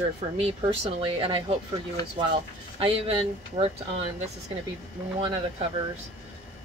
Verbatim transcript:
for me personally, and I hope for you as well. I even worked on, this is going to be one of the covers,